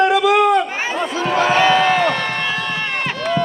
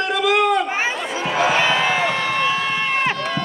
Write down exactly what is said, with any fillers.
여러분!